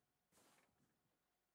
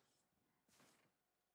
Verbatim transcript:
(no speech)